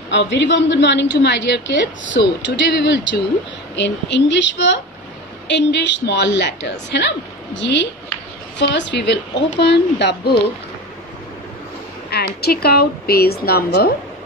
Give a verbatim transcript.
A very warm good morning to my dear kids. So today we will do in English verb English small letters, है ना? ये first we will open the book and take out page number